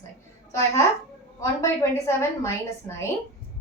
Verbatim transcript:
So I have one by twenty-seven minus nine.